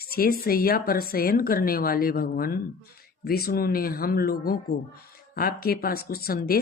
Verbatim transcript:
शेष शैया पर शयन करने वाले भगवान विष्णु ने हम लोगों को आपके पास कुछ संदेश